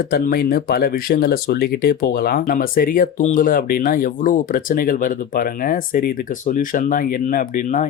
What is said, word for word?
தன்மைன்னு பல விஷயங்களை சொல்லிக்கிட்டே போகலாம். நம்ம சரியா தூங்கல அப்படின்னா எவ்வளவு பிரச்சனைகள் வருது பாருங்க. சரி, இதுக்கு சொல்யூஷன் தான் என்ன அப்படின்னா